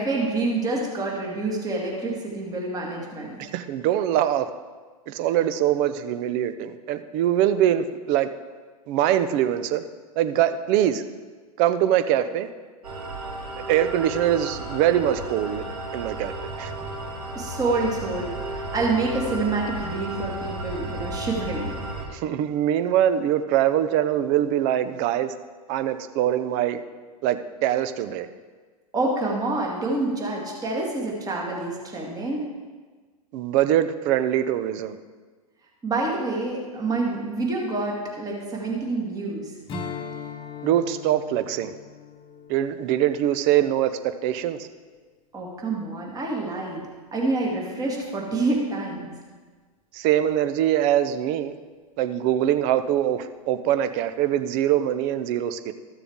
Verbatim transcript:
My dream just got reduced to electricity bill management. Don't laugh. It's already so much humiliating. And you will be in, like my influencer. Like, guy, please come to my cafe. Air conditioner is very much cold in my cafe. Sold, sold. I'll make a cinematic reel for people, you know, shivering. Meanwhile, your travel channel will be like, guys, I'm exploring my like terrace today. Oh, come on, don't judge. Terrace is a travel is trending. Budget friendly tourism. By the way, my video got like seventeen views. Dude, stop flexing. Did, didn't you say no expectations? Oh, come on, I lied. I mean, I refreshed forty-eight times. Same energy as me, like Googling how to op- open a cafe with zero money and zero skill.